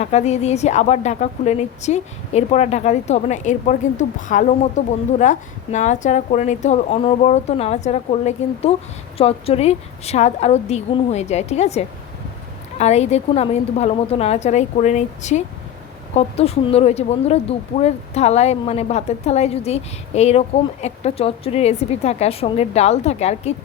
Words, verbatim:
ঢাকা দিয়ে দিয়েছি, আবার ঢাকা খুলে নিচ্ছি। এরপর আর ঢাকা দিতে হবে না। এরপর কিন্তু ভালো মতো বন্ধুরা নাড়াচাড়া করে নিতে হবে। অনবরত নাড়াচাড়া করলে কিন্তু চচ্চড়ির স্বাদ আরও দ্বিগুণ হয়ে যায়, ঠিক আছে। আর এই দেখুন আমি কিন্তু ভালো মতো নাড়াচাড়াই করে নিচ্ছি। কত সুন্দর হয়েছে বন্ধুরা। দুপুরের থালায় মানে ভাতের থালায় যদি এই রকম একটা চচ্চড়ি রেসিপি থাকে আর সঙ্গে ডাল থাকে আর কি